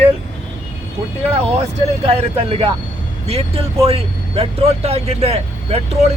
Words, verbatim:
കുട്ടികളെ ഹോസ്റ്റലിൽ കയറി തള്ളുക, വീട്ടിൽ പോയി പെട്രോൾ ടാങ്കിന്റെ പെട്രോൾ